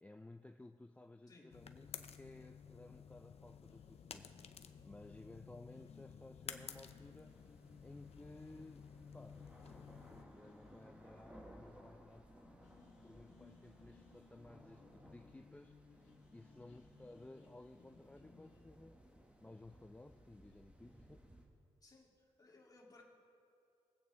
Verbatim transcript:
é muito aquilo que tu estavas a dizer ao início, que é dar um bocado a falta do futuro. Mas eventualmente já está a chegar a uma altura em que, pá, não vai atrás, não vai atrás, porque vai sempre neste patamar deste tipo de equipas, e se não mostrar algo em contrário, vai ser mais um falhado, como diz a notícia. Sim, eu, eu